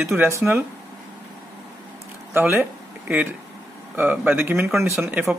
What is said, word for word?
যেহেতু রেশনাল তাহলে এর by the given condition F of